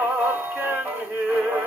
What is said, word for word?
can hear